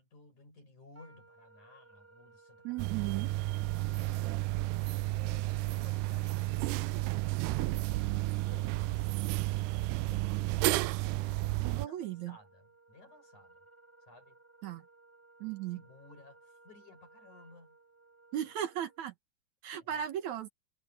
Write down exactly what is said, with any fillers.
Do do interior do Paraná ou de Santa Catarina. Uhum. Evoluída. Avançada, bem avançada, sabe. Tá. Uhum. Segura, fria pra caramba. Maravilhoso.